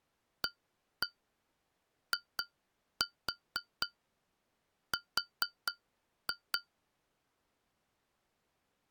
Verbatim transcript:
(no speech)